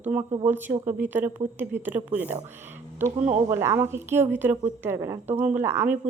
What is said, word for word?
তোমাকে বলছি ওকে ভিতরে পুঁততে, ভিতরে পুঁতে দাও। তখন ও বলে আমাকে কেউ ভিতরে পুঁততে পারবে না। তখন বলে আমি